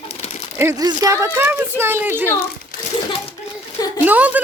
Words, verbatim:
Evet Rüzgar bakar mısın anneciğim? Ne oldu?